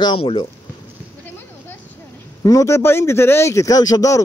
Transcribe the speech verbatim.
Kamuļu. Nu, te paimkit ir eikit, kā jūs šo daru.